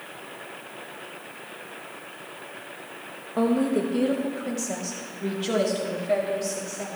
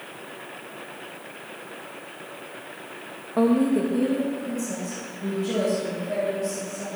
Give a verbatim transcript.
Only the beautiful princess rejoiced with Pharaoh's success.